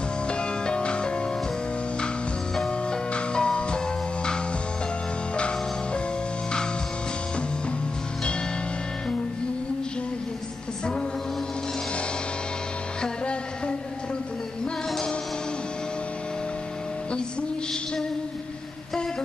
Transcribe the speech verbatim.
Charakter trudny ma i zniszczy tego.